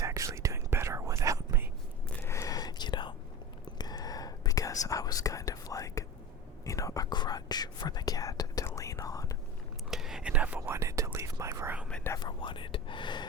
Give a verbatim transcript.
actually doing better without me, you know, because I was kind of like, you know, a crutch for the cat to lean on, and never wanted to leave my room, and never wanted